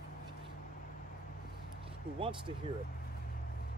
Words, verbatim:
Who wants to hear it?